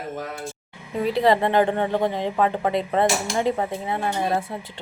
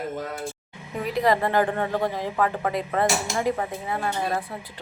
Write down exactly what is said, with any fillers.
எங்கள் வீட்டுக்காரர் தான் நடு நடுவில் கொஞ்சம் கொஞ்சம் பாட்டு பாடியிருப்பாரு. அதுக்கு முன்னாடி பார்த்தீங்கன்னா நான் ரசம் வச்சுட்டு